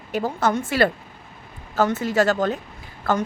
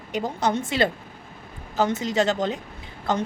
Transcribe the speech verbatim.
এবং কাউন্সিলর কাউন্সিলি যা যা বলে